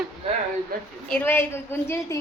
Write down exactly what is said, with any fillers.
ఇరవై ఐదు గుంజీలు